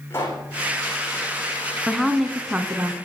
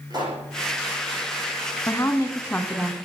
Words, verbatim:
For how I make a confidant.